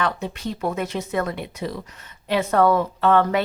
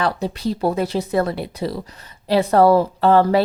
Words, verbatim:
out the people that you're selling it to. And so um, maybe